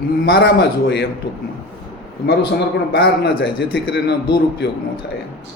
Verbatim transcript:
મારામાં જ હોય એમ ટૂંકમાં, મારું સમર્પણ બહાર ન જાય, જેથી કરીને દુરુપયોગ ન થાય એમ.